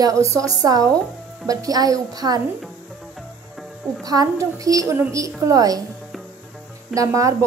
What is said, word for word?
ở số sáu bật pi ai upan upan trong pi unum i kloi namar